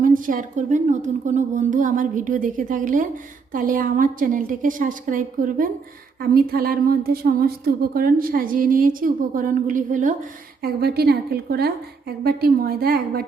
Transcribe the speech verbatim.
Comment share করবেন। নতুন কোনো বন্ধু আমার ভিডিও দেখে থাকলে তাহলে আমার চ্যানেলটাকে সাবস্ক্রাইব করবেন। আমি থালার মধ্যে সমস্ত উপকরণ সাজিয়ে নিয়েছি। উপকরণগুলি হলো এক বাটি নারকেল কোড়া, এক বাটি ময়দা, এক বাটি